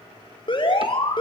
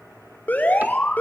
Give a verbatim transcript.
(no speech)